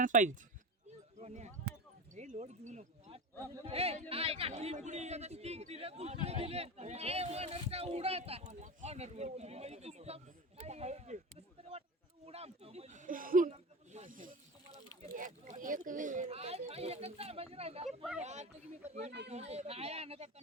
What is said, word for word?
पाहिजे.